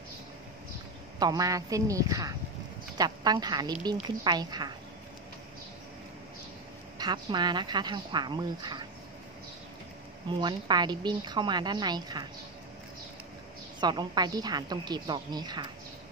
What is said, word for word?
ต่อมาเส้นนี้ค่ะจับตั้งฐานริบบิ้นขึ้นไปค่ะพับมานะคะทางขวามือค่ะม้วนปลายริบบิ้นเข้ามาด้านในค่ะสอดลงไปที่ฐานตรงกลีบดอกนี้ค่ะ